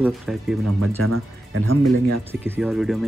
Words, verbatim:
Subscribe किए बिना मत जाना। एंड हम मिलेंगे आपसे किसी और वीडियो में।